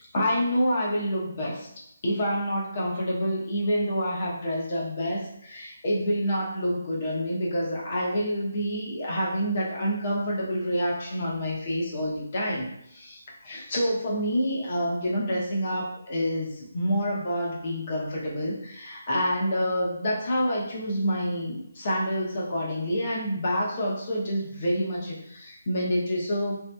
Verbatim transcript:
I know I will look best. If I'm not comfortable, even though I have dressed up best, it will not look good on me because I will be having that uncomfortable reaction on my face all the time. So for me, um, you know, dressing up is more about being comfortable, and uh, that's how I choose my sandals accordingly. And bags also, it is very much mandatory. So